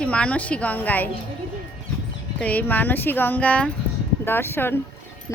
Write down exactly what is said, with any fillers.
মানসী গঙ্গায়। তো এই মানসী গঙ্গা দর্শন